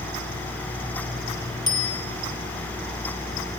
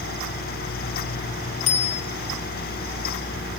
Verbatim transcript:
(no speech)